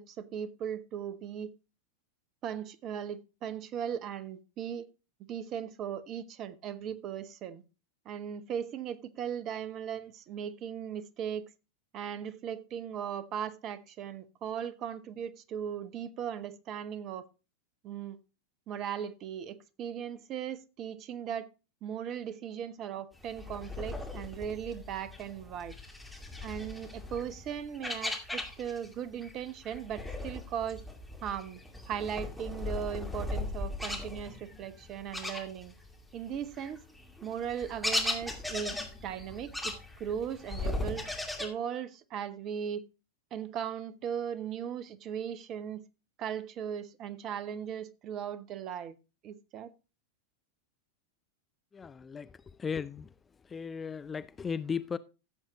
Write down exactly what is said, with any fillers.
the people to be punctual, punctual and be decent for each and every person. And facing ethical dilemmas, making mistakes, and reflecting on past action all contributes to deeper understanding of mm, morality. Experiences teaching that moral decisions are often complex and rarely black and white, and a person may act with uh, good intention but still cause harm, highlighting the importance of continuous reflection and learning. In this sense, moral awareness is dynamic, it grows and evol- evolves as we encounter new situations, cultures, and challenges throughout the life. Is that? Yeah, like a, a like a deeper